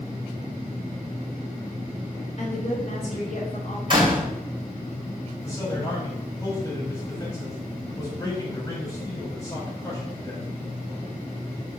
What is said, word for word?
And the good master get from all people. The Southern Army boasted of its defenses was breaking the ring of steel that sought to crush it to death.